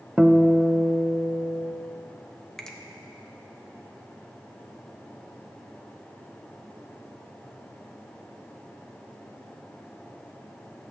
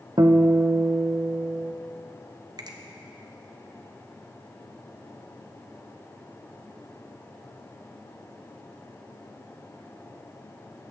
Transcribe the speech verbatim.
(no speech)